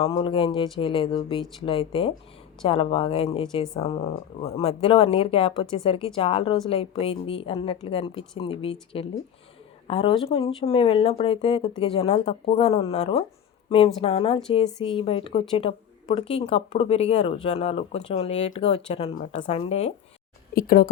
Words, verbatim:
మామూలుగా ఎంజాయ్ చేయలేదు. బీచ్లో అయితే చాలా బాగా ఎంజాయ్ చేసాము. మధ్యలో వన్ ఇయర్ గ్యాప్ వచ్చేసరికి చాలా రోజులు అయిపోయింది అన్నట్లుగా అనిపించింది బీచ్కి వెళ్ళి. ఆ రోజు కొంచెం మేము వెళ్ళినప్పుడైతే కొద్దిగా జనాలు తక్కువగానే ఉన్నారు. మేము స్నానాలు చేసి బయటకు వచ్చేటప్పటికి ఇంకప్పుడు పెరిగారు జనాలు. కొంచెం లేట్గా వచ్చారనమాట. సండే ఇక్కడ